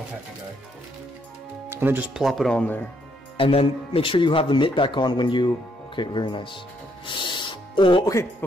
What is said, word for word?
And then just plop it on there. And then make sure you have the mitt back on when you... Okay, very nice. Oh, okay.